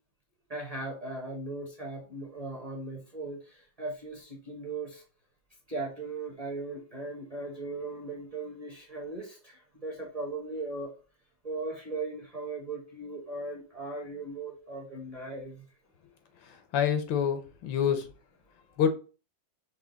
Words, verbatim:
I have a notes app uh, on my phone, a few sticky notes scattered around, and a general mental wish list. That's a probably uh, overflowing. How about you? And are you more organized? I used to use good